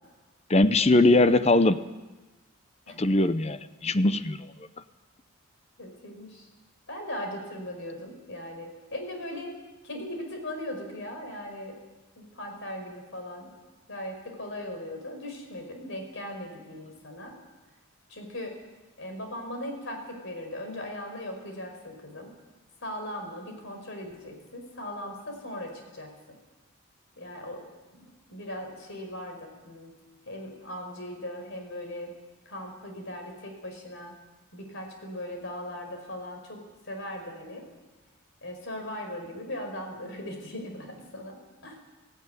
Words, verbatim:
Ben bir süre öyle yerde kaldım. Hatırlıyorum yani. Hiç unutmuyorum onu bak. Kötüymüş. Ben de ağaca tırmanıyordum yani. Hem de böyle kedi gibi tırmanıyorduk ya. Yani panter gibi falan. Gayet de kolay oluyordu. Düşmedim. Denk gelmedi diyeyim sana. Çünkü e, babam bana hep taktik verirdi. Önce ayağınla yoklayacaksın kızım. Sağlam mı? Bir kontrol edeceksin. Sağlamsa sonra çıkacaksın. Yani o biraz şey vardı. Hmm, Hem avcıydı hem böyle kampa giderdi tek başına. Birkaç gün böyle dağlarda falan çok severdi hani. E, Survivor gibi bir adamdı öyle diyeyim ben sana.